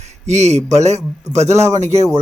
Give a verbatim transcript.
ಈ ಬಳೆ ಬದಲಾವಣೆಗೆ